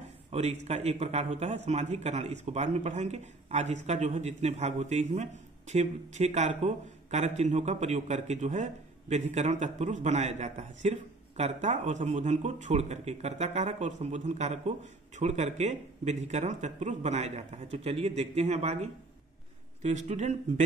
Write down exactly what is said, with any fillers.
और इसका एक प्रकार होता है समाधिकरण, इसको बाद में पढ़ाएंगे। आज इसका जो है जितने भाग होते हैं इसमें छह छह कारकों कारक चिन्हों का प्रयोग करके जो है व्यधिकरण तत्पुरुष बनाया जाता है, सिर्फ कर्ता और संबोधन को छोड़ करके, कर्ता कारक और संबोधन कारक को छोड़ करके व्यधिकरण तत्पुरुष बनाया जाता है। तो चलिए देखते हैं अब आगे। तो स्टूडेंट